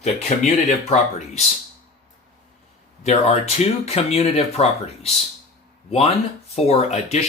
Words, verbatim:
the commutative properties. There are two commutative properties, one for addition